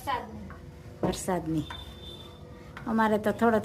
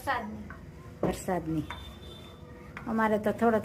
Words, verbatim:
વરસાદની વરસાદની અમારે તો થોડો